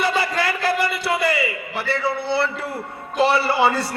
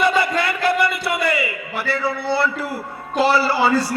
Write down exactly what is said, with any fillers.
ਦਾ ਗ੍ਰਹਿਣ ਕਰਨਾ ਨਹੀਂ ਚਾਹੁੰਦੇ। But they don't want to call on his